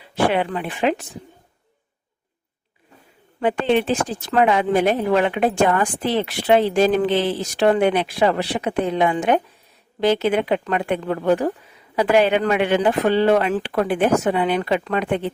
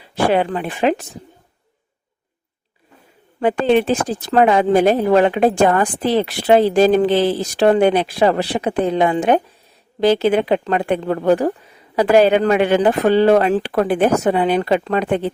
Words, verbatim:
Share ಮಾಡಿ friends. ಮತ್ತು ಈ ರೀತಿ ಸ್ಟಿಚ್ ಮಾಡಾದಮೇಲೆ ಇಲ್ಲಿ ಒಳಗಡೆ ಜಾಸ್ತಿ ಎಕ್ಸ್ಟ್ರಾ ಇದೆ, ನಿಮಗೆ ಇಷ್ಟೊಂದೇನು ಎಕ್ಸ್ಟ್ರಾ ಅವಶ್ಯಕತೆ ಇಲ್ಲ ಅಂದರೆ ಬೇಕಿದ್ರೆ ಕಟ್ ಮಾಡಿ ತೆಗೆದುಬಿಡ್ಬೋದು. ಆದರೆ ಐರನ್ ಮಾಡಿರೋದ್ರಿಂದ ಫುಲ್ಲು ಅಂಟ್ಕೊಂಡಿದೆ, ಸೊ ನಾನೇನು ಕಟ್ ಮಾಡಿ ತೆಗಿ